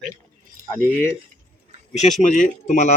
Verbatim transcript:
आणि विशेष म्हणजे तुम्हाला